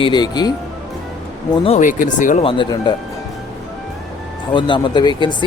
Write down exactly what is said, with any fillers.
ിലേക്ക് മൂന്ന് വേക്കൻസികൾ വന്നിട്ടുണ്ട്. ഒന്നാമത്തെ വേക്കൻസി